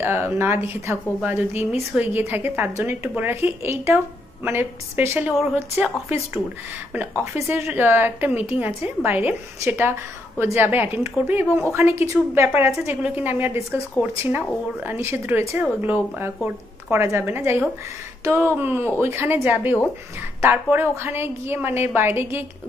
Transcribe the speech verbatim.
না দেখে থাকো বা যদি মিস হয়ে গিয়ে থাকে তার জন্য একটু বলে রাখি, এইটাও মানে স্পেশালি ওর হচ্ছে অফিস ট্যুর, মানে অফিসের একটা মিটিং আছে বাইরে, সেটা ও যাবে অ্যাটেন্ড করবে এবং ওখানে কিছু ব্যাপার আছে যেগুলো কিনা আমি আর ডিসকাস করছি না, ওর নিষেধ রয়েছে, ওগুলো করা যাবে না। যাই হোক, তো ওইখানে যাবে ও। তারপরে ওখানে গিয়ে মানে বাইরে গিয়ে